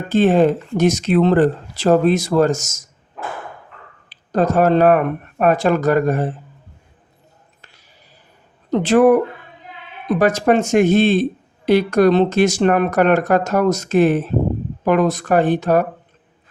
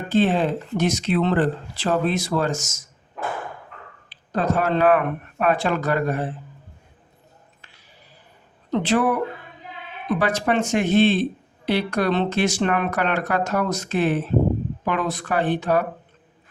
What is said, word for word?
लड़की है जिसकी उम्र चौबीस वर्ष तथा नाम आंचल गर्ग है, जो बचपन से ही एक मुकेश नाम का लड़का था उसके पड़ोस का ही था।